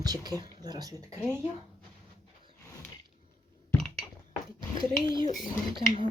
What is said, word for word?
Чики. Зараз відкрию. Відкрию і будемо